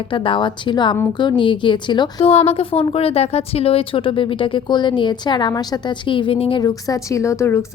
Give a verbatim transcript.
একটা দাওয়াত ছিল, আম্মুকেও নিয়ে গিয়েছিল। তো আমাকে ফোন করে দেখাচ্ছিল ওই ছোট বেবিটাকে কোলে নিয়েছে। আর আমার সাথে আজকে ইভিনিং এ রুকসা ছিল। তো রুকসা